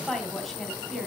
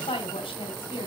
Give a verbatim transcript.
fight what she had fear.